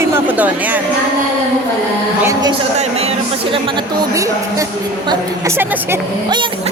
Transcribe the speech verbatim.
Tingnan ko doon, yan. Ayan guys, so tayo, mayroon pa silang mga tubig. Asan na siya? O yan.